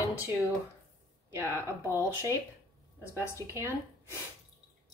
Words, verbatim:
into, yeah, a ball shape as best you can.